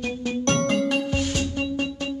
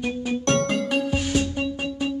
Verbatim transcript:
(no speech)